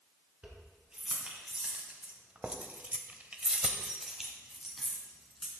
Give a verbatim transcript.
(no speech)